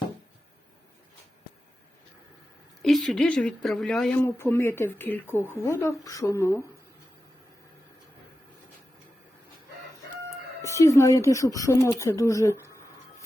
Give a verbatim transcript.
І сюди ж відправляємо помити в кількох водах пшоно. Всі знаєте, що пшоно це дуже